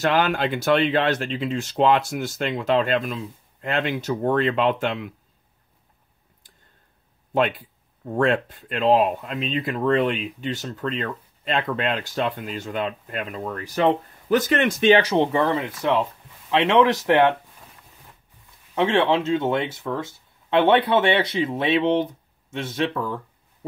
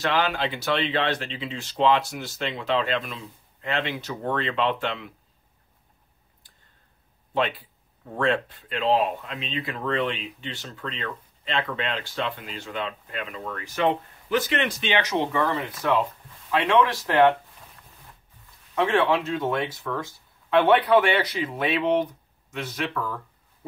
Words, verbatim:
on, I can tell you guys that you can do squats in this thing without having them having to worry about them like rip at all. I mean, you can really do some pretty acrobatic stuff in these without having to worry. So let's get into the actual garment itself. I noticed that I'm going to undo the legs first. I like how they actually labeled the zipper